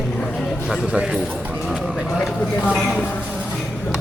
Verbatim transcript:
Satu-satu.